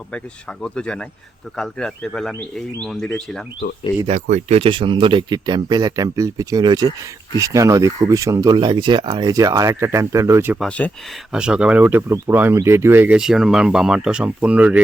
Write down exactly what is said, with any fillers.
সবাইকে স্বাগত জানাই। তো কালকে রাত্রেবেলা আমি এই মন্দিরে ছিলাম। তো এই দেখো, এটি হচ্ছে সুন্দর একটি টেম্পল, আর টেম্পলের পিছনে রয়েছে কৃষ্ণা নদী, খুবই সুন্দর লাগছে। আর এই যে আর একটা টেম্পল রয়েছে পাশে। আর সকালবেলা উঠে পুরো পুরো আমি রেডি হয়ে গেছি, আমার বামাটা সম্পূর্ণ রেডি।